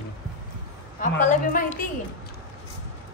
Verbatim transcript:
आपल्याला बी माहिती